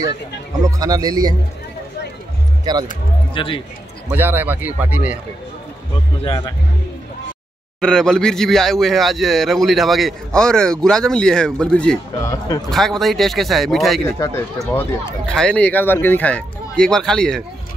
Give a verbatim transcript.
हम लोग खाना ले लिए हैं। क्या राज जी, मजा आ रहा है बाकी पार्टी में, यहाँ पे बहुत मजा आ रहा है। बलबीर जी भी आए हुए हैं आज रंगोली ढाबा के, और गुलाब जामुन लिए हैं बलबीर जी। खा के बताइए टेस्ट कैसा है, मीठा है कि नहीं? अच्छा टेस्ट है, बहुत ही अच्छा। खाए नहीं, एक आध बार के नहीं खाए कि एक बार खा लिए हैं?